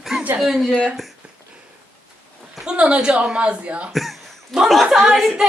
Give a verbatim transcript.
Önce. Bundan acı olmaz ya. Bana tarihte